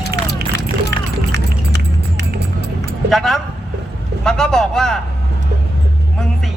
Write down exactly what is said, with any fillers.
จากนั้นมันก็บอกว่ามึงสี่